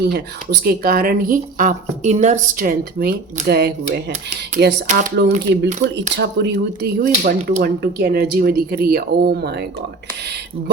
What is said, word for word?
हैं, उसके कारण ही आप इनर स्ट्रेंथ में गए हुए हैं। यस, आप लोगों की बिल्कुल इच्छा पूरी होती हुई वन टू वन टू की एनर्जी में दिख रही है। Oh my God,